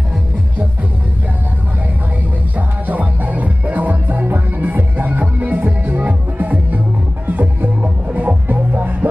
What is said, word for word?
(no speech)